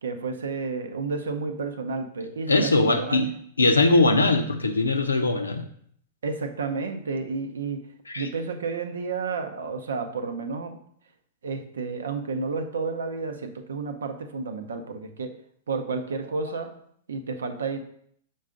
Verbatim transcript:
que fuese un deseo muy personal, pues, y sería Eso, como ba- para, y, y es algo banal, porque el dinero es algo banal. exactamente, y, y yo pienso que hoy en día, o sea, por lo menos, este, aunque no lo es todo en la vida, siento que es una parte fundamental, porque es que por cualquier cosa y te falta ahí.